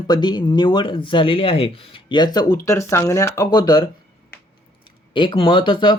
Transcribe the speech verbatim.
पदी निवड झालेली आहे? याचं उत्तर सांगण्या अगोदर एक महत्त्वाचं